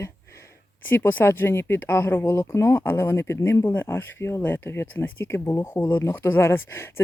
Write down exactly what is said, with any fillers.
Ці посаджені під агроволокно, але вони під ним були аж фіолетові. Це настільки було холодно. Хто зараз це